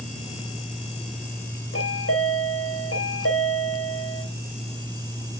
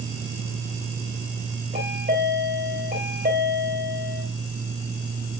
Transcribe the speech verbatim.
(no speech)